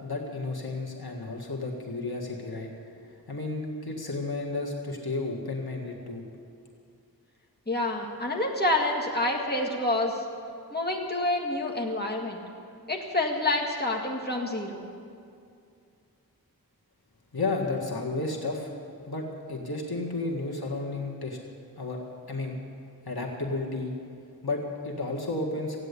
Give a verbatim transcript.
that innocence and also the curiosity, right? I mean, kids remind us to stay open minded too. Yeah, another challenge I faced was moving to a new environment. It felt like starting from zero. Yeah, that's always tough, but adjusting to a new surrounding test our, I mean, adaptability, but it also opens